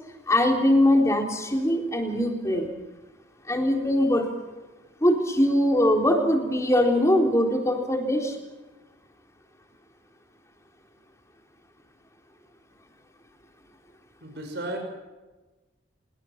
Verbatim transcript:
I'll bring my dad's chili, and you bring. And you bring what? Would you? Uh, what would be your you know go-to comfort dish? Beside